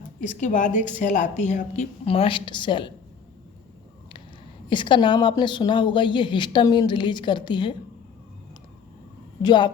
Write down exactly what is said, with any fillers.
इसके बाद एक सेल आती है आपकी मास्ट सेल। इसका नाम आपने सुना होगा, ये हिस्टामिन रिलीज करती है जो आप